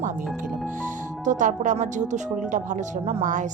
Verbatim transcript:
আমিও খেলাম। তো তারপরে আমার যেহেতু শরীরটা ভালো ছিল না, মা